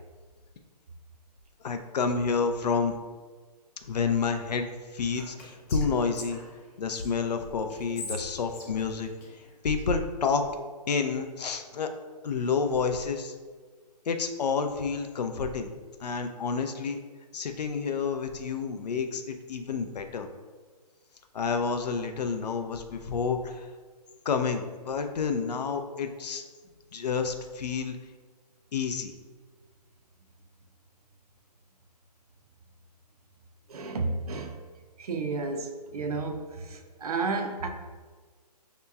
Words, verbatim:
I come here from when my head feels too noisy. The smell of coffee, the soft music, people talk in uh, low voices. It's all feel comforting, and honestly, sitting here with you makes it even better. I was a little nervous before coming, but uh, now it's just feel easy. Yes, you know, and